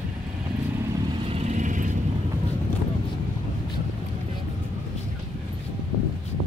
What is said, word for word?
(no speech)